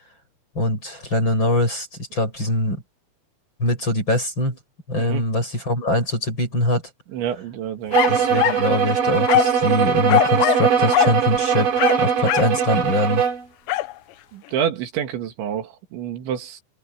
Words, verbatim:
Und Lando Norris, ich glaube, die sind mit so die Besten, Mhm. ähm, was die Formel eins so zu bieten hat. Ja, da denke ich auch. Deswegen glaube ich da auch, dass die in der Constructors Championship auf Platz eins landen werden. Ja, ich denke das mal auch. Was